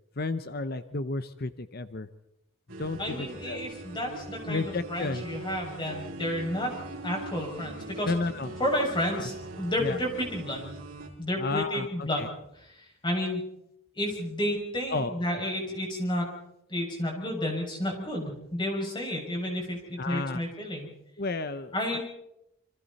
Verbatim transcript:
Friends are like the worst critic ever. Don't I even mean, if that's the kind of friends rejection. you have, then they're not actual friends. Because No, no, no. for my friends, they're Yeah. they're pretty blunt. They're Ah, pretty okay. blunt. I mean, if they think Oh, that it's it's not it's not good, then it's not good. They will say it, even if it, it hurts ah, my feeling. well, uh, I